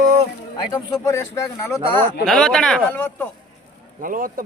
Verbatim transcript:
item super ಎಷ್ಟು bag ನಲವತ್ತು ನಲವತ್ತು ನಲವತ್ತು